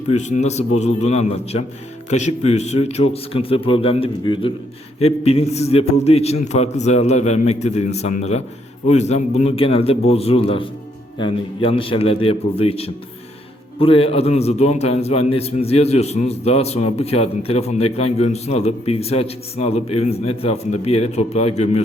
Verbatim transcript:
büyüsünün nasıl bozulduğunu anlatacağım. Kaşık büyüsü çok sıkıntılı, problemli bir büyüdür. Hep bilinçsiz yapıldığı için farklı zararlar vermektedir insanlara. O yüzden bunu genelde bozdururlar. Yani yanlış yerlerde yapıldığı için. Buraya adınızı, doğum tarihinizi ve anne isminizi yazıyorsunuz. Daha sonra bu kağıdın telefonun ekran görüntüsünü alıp bilgisayar çıktısını alıp evinizin etrafında bir yere toprağa gömüyorsunuz.